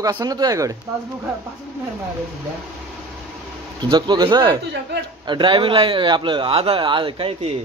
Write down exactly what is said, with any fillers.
असं ना तुझ्याकडे तू जगतो कसं ड्रायव्हिंग लाय आपलं आधार काय ते